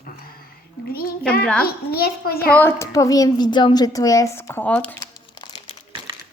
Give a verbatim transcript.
Glinka. Dobra. I niespodzianka. Kot, powiem widzom, że to jest kot.